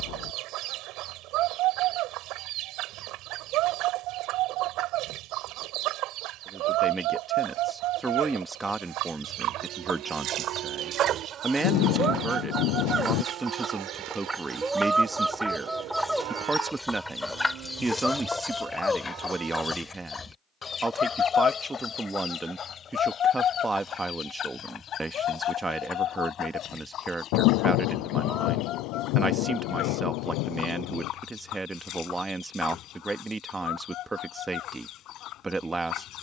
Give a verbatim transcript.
That they may get tenants. Sir William Scott informs me that he heard Johnson say, "A man who's converted, Protestantism to popery, may be sincere. He parts with nothing. He is only superadding to what he already had. I'll take you five children from London who shall cuff five Highland children." Nations which I had ever heard made upon his character crowded into my mind, and I seemed to myself like the man who had put his head into the lion's mouth a great many times with perfect safety, but at last